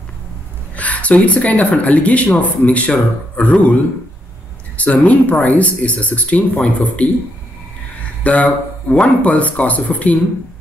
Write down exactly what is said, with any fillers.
So it's a kind of an allegation of mixture rule. So the mean price is a sixteen point five zero. The one pulse costs fifteen